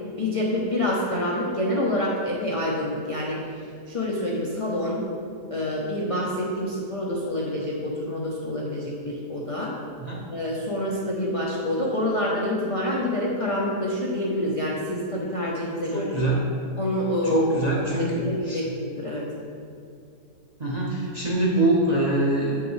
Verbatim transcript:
bir cephe biraz karanlık, genel olarak epey aydınlık. Yani şöyle söyleyeyim, salon, e, bir bahsettiğim spor odası olabilecek, oturma odası olabilecek bir oda. Hı hı. E, sonrasında bir başka oda. Oralardan itibaren giderek karanlıklaşıyor diyebiliriz. Yani siz tabii tercihinize Çok göre güzel. onu Çok o güzel. şekilde Çünkü ş gerekecektir. Evet. Hı hı. Şimdi bu, eee